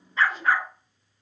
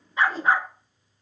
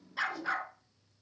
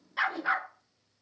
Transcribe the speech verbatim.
(no speech)